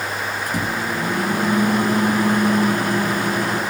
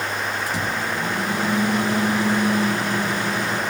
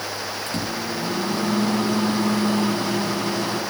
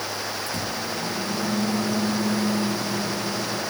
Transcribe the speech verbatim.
(no speech)